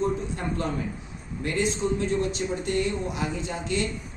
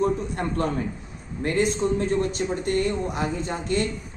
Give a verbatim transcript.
To employment. मेरे school में जो बच्चे पढ़ते हैं वो आगे जाके